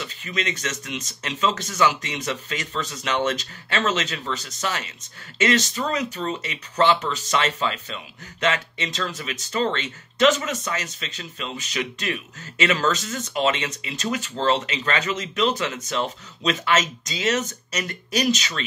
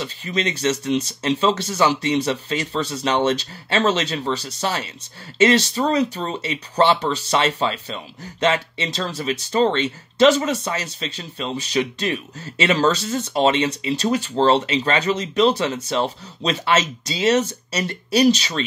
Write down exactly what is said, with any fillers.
of human existence and focuses on themes of faith versus knowledge and religion versus science. It is through and through a proper sci-fi film that, in terms of its story, does what a science fiction film should do. It immerses its audience into its world and gradually builds on itself with ideas and intrigue.